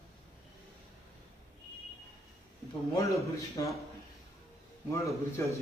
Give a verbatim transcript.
இப்போ மோல்டில் பிரிச்சிட்டோம். மோல்டில் பிரிச்சாச்சு.